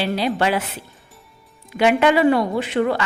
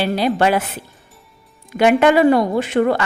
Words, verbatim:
ಎಣ್ಣೆ ಬಳಸಿ. ಗಂಟಲು ನೋವು ಶುರು